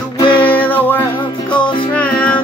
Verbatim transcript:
The way the world goes round.